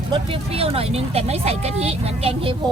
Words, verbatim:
รสเปรี้ยวๆหน่อยนึงแต่ไม่ใส่กะทิเหมือนแกงเทโพ